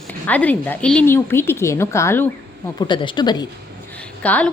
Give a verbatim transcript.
ಆದ್ದರಿಂದ ಇಲ್ಲಿ ನೀವು ಪೀಠಿಕೆಯನ್ನು ಕಾಲು ಪುಟದಷ್ಟು ಬರೆಯಿರಿ. ಕಾಲು